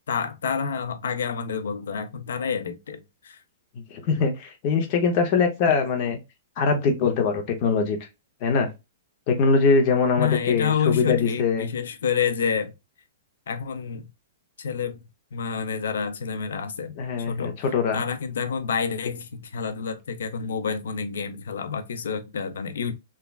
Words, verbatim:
তা তারা আগে আমাদের বলতো, এখন তারাই এডিক্টেড। এই জিনিসটা কিন্তু আসলে একটা মানে খারাপ দিক বলতে পারো টেকনোলজির, তাই না? টেকনোলজি যেমন না, আমাদেরকে এটা অবশ্য সুবিধা ঠিক, দিছে। বিশেষ করে যে এখন ছেলে, মানে যারা ছেলেমেয়েরা আছে হ্যাঁ ছোট, হ্যাঁ, ছোটরা। তারা কিন্তু এখন বাইরে খে- খেলাধুলার থেকে এখন মোবাইল ফোনে গেম খেলা বা কিছু একটা, মানে